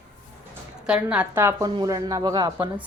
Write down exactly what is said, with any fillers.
कारण आता आपण मुलांना बघा आपणच